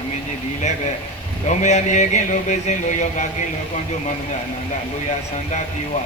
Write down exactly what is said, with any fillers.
Mini level, Lomean Yagin, Lobezin, Loyoga, Loconjo, Manana, Loya Sanda, Piwa,